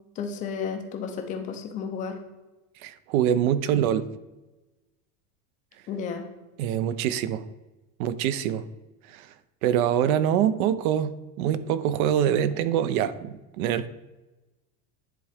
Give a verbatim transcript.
Entonces, tu pasatiempo así como jugar. Jugué mucho LOL, Ya. eh, muchísimo, muchísimo. Pero ahora no, poco, muy poco juego de vez tengo ya. En el